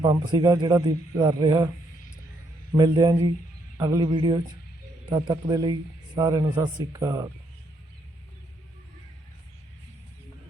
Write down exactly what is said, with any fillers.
Pump ਸੀਗਾ ਜਿਹੜਾ ਦੀਪ ਕਰ ਰਿਹਾ। ਮਿਲਦੇ ਹਾਂ ਜੀ ਅਗਲੀ ਵੀਡੀਓ 'ਚ, ਤਦ ਤੱਕ ਦੇ ਲਈ ਸਾਰਿਆਂ ਨੂੰ ਸਤਿ ਸ਼੍ਰੀ ਅਕਾਲ।